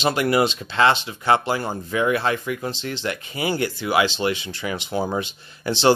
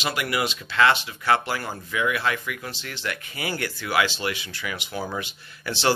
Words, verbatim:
something known as capacitive coupling on very high frequencies that can get through isolation transformers, and so